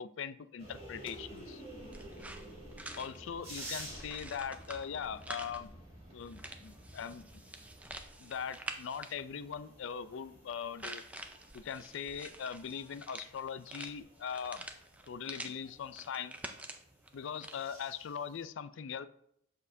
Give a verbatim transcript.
open to interpretations. Also, you can say that uh, yeah, uh, uh, um, that not everyone uh, who uh, you can say uh, believe in astrology uh, totally believes on science, because uh, astrology is something else.